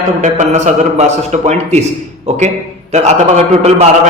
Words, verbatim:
आता कुठे पन्नास हजार बासष्ट पॉईंट तीस. ओके, तर आता बघा टोटल बारा